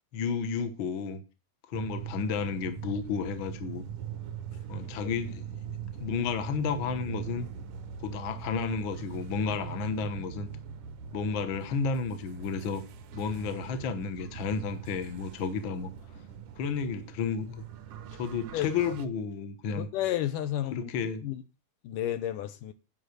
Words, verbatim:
유, 유고 그런 걸 반대하는 게 무고 해가지고 어, 자기 뭔가를 한다고 하는 것은 곧 아- 안 하는 것이고 뭔가를 안 한다는 것은 뭔가를 한다는 것이고 그래서 뭔가를 하지 않는 게 자연 상태의 뭐 적이다 뭐 그런 얘기를 들은 거- 저도 네, 책을 보고 그냥 가까이 사상은 그렇게 네네 맞습니다.